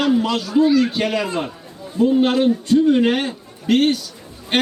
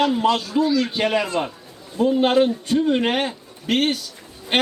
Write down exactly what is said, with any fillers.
mazlum ülkeler var. Bunların tümüne biz